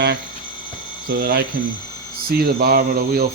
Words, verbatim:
back so that I can see the bottom of the wheel